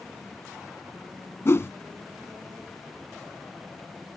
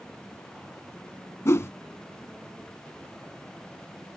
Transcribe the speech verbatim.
(no speech)